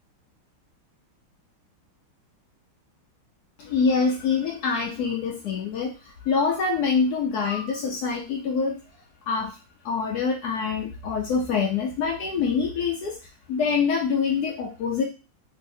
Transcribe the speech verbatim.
Yes, even I feel the same way. Laws are meant to guide the society towards af- order and also fairness, but in many places they end up doing the opposite.